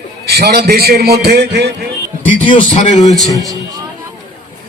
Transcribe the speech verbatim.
সারা দেশের মধ্যে দ্বিতীয় স্থানে রয়েছে।